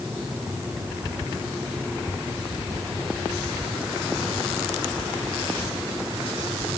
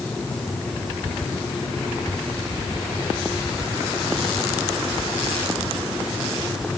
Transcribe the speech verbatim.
(no speech)